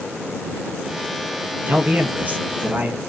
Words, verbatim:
Tell the Empress that I